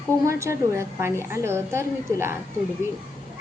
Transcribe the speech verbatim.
कोमलच्या डोळ्यात पाणी आलं तर मी तुला तुडवीन.